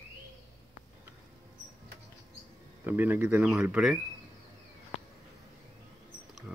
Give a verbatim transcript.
También aquí tenemos el pre.